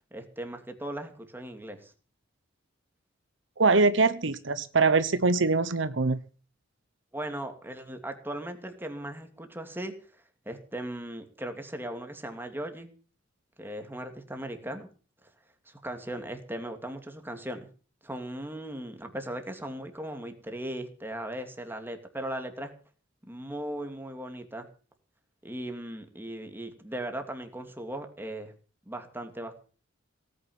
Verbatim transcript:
Este, más que todo las escucho en inglés. ¿Cuál- ¿Y de qué artistas? Para ver si coincidimos en alguno. Bueno, el, actualmente el que más escucho así, este, mm, creo que sería uno que se llama Yoji, que es un artista americano. Sus canciones, este, me gustan mucho sus canciones. Son, mm, a pesar de que son muy como muy tristes a veces la letra, pero la letra es muy, muy bonita. Y, mm, y, y de verdad también con su voz es bastante, bastante.